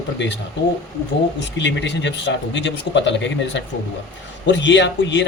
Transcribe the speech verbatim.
पर बेस्ड था, तो वो उसकी लिमिटेशन जब स्टार्ट होगी जब उसको पता लगे कि मेरे साथ फ्रॉड हुआ। और ये आपको ये